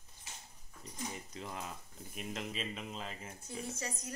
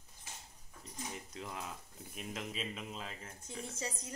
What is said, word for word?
Itu ha, gendong-gendong lagi. Ciri